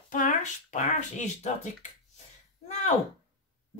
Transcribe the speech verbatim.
paars paars is dat ik, nou,